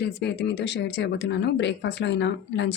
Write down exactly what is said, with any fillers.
Recipe అయితే మీతో share చేయబోతున్నాను. బ్రేక్ఫాస్ట్లో అయినా లంచ్